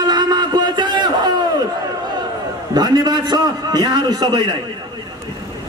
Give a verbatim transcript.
लामाको जय होस्। धन्यवाद छ यहाँहरू सबैलाई।